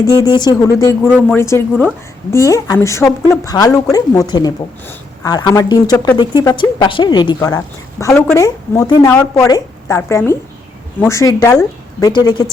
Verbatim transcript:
দিয়ে দিয়েছি হলুদের গুঁড়ো, মরিচের গুঁড়ো দিয়ে আমি সবগুলো ভালো করে মথে নেব। আর আমার ডিম চপটা দেখতেই পাচ্ছেন পাশে রেডি করা। ভালো করে মথে নেওয়ার পরে তারপরে আমি মসুরির ডাল বেটে রেখেছি